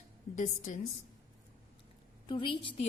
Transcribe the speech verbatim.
distance to reach the